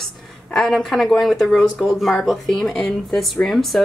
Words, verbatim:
And I'm kind of going with the rose gold marble theme in this room, so